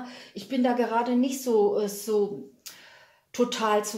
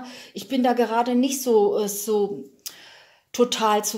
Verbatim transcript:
ich bin da gerade nicht so, so total zu